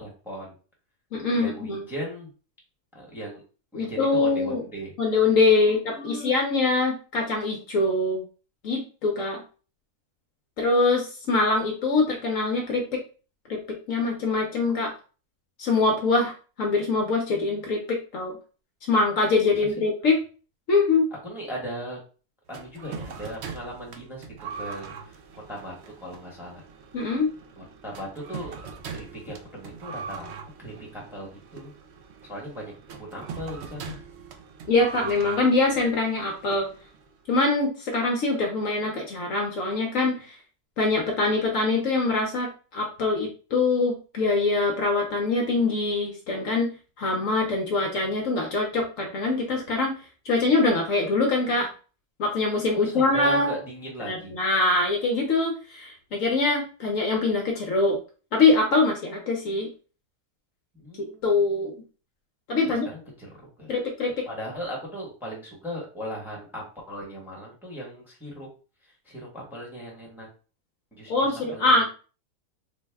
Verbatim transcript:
telepon, yang Mhm mhm. Wijen, eee, yang Wijen Itu itu onde-onde. onde-onde tep isiannya kacang ijo, gitu, Kak. Terus Malang itu terkenalnya keripik, keripiknya macem-macem, Kak. Semua buah, hampir semua buah dijadiin keripik tahu. Semangka aja Masa dijadiin sih? keripik, mhm. Aku nih ada anu juga ya, ada pengalaman dinas gitu ke Kota Batu kalau nggak salah. Mhm. Kota Batu tuh keripik yang ketemu itu rata-rata keripik apel gitu, soalnya banyak kebun apel di sana. Iya, Kak, memang kan dia sentranya apel. Cuman sekarang sih udah lumayan agak jarang, soalnya kan banyak petani-petani itu yang merasa apel itu biaya perawatannya tinggi, sedangkan hama dan cuacanya itu nggak cocok. Kadang kan kita sekarang cuacanya udah nggak kayak dulu kan, Kak. Waktunya musim Masa udah hujan, nggak dingin lagi? nah ya kayak gitu. Akhirnya banyak yang pindah ke jeruk. Tapi apel masih ada sih, gitu. Mmm. Tapi Sampai banyak sekarang ke jeruk ya. keripik-keripik Padahal aku tuh paling suka olahan apelnya Malang tuh yang sirup, sirup apelnya yang enak, Oh, jus-jus sirup apelnya. a